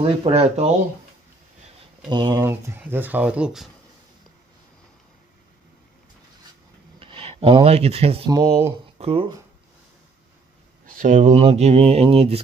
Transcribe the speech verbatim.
slippery at all, and that's how it looks. And I like it has small curve, so I will not give you any discomfort.